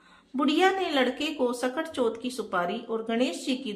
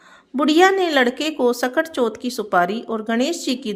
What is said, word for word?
बुढ़िया ने लड़के को सकट चौथ की सुपारी और गणेश जी की